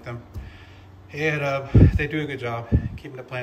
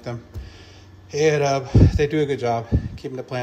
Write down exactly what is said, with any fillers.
them. Hey, Arab, they do a good job keeping the plant